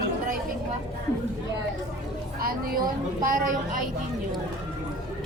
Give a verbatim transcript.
Driving ka? Yan. Ano yun? Para yung I D nyo.